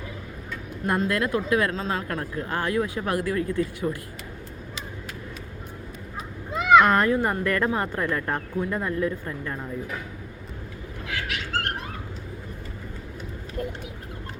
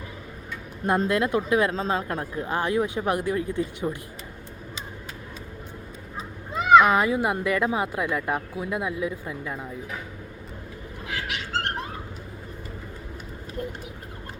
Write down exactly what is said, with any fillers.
നന്ദേനെ തൊട്ട് വരണം എന്നാണ് കണക്ക്. ആയു പക്ഷെ പകുതി വഴിക്ക് തിരിച്ചോടി. ആയു നന്ദയുടെ മാത്രമല്ല കേട്ടോ, അക്കുവിൻ്റെ നല്ലൊരു ഫ്രണ്ടാണ് ആയു.